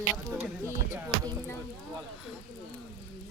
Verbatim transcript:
lapor, supporting lang.